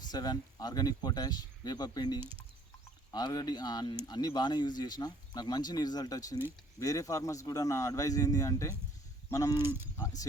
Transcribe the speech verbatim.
Seven organic potash వేపపిండి already అన్నీ బాగానే use చేసిన, నాకు మంచి రిజల్ట్ వచ్చింది. వేరే ఫార్మర్స్ కూడా నా అడ్వైజ్ ఏంటి అంటే మనం